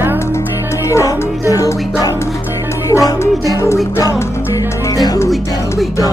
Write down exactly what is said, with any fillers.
Rum diddly dum, rum diddly dum, diddly diddly dum.